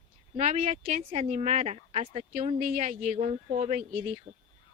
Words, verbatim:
No había quien se animara, hasta que un día llegó un joven y dijo: